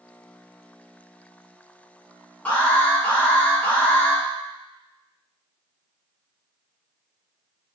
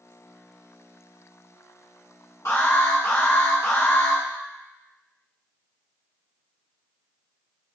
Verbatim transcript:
(no speech)